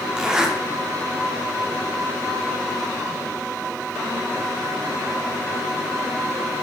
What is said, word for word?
(no speech)